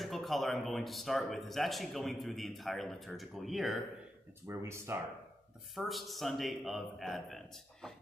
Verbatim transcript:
liturgical color I'm going to start with is actually going through the entire liturgical year. It's where we start, the first Sunday of Advent.